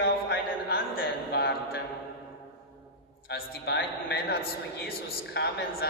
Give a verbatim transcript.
auf einen anderen warten. Als die beiden Männer zu Jesus kamen,